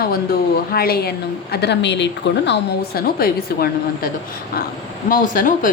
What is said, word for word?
ಒಂದು ಹಾಳೆಯನ್ನು ಅದರ ಮೇಲೆ ಇಟ್ಕೊಂಡು ನಾವು ಮೌಸನ್ನು ಉಪಯೋಗಿಸಿಕೊಳ್ಳುವಂಥದ್ದು ಮೌಸನ್ನು ಉಪಯೋಗ